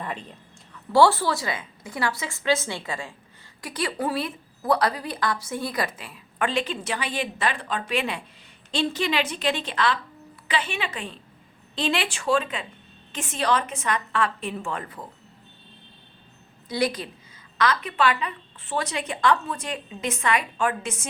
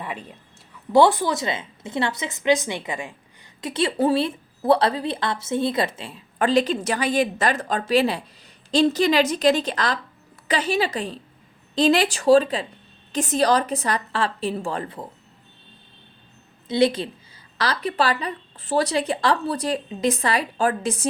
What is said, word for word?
आ रही है, बहुत सोच रहे हैं लेकिन आपसे एक्सप्रेस नहीं कर रहे हैं, क्योंकि उम्मीद वो अभी भी आपसे ही करते हैं। और लेकिन जहाँ ये दर्द और पेन है, इनकी एनर्जी कह रही कि आप कहीं ना कहीं इन्हें छोड़कर किसी और के साथ आप इन्वॉल्व हो। लेकिन आपके पार्टनर सोच रहे कि अब मुझे डिसाइड और डिसीजन